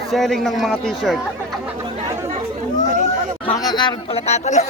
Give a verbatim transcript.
Selling ng mga t-shirt. Makakaroon pala tatala.